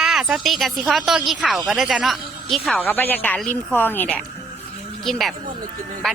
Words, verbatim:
สติกับสีข้อโต้กี้เข่าก็ได้จ้ะเนาะกี้เข่ากับบรรยากาศริมคลองไงแหละกินแบบ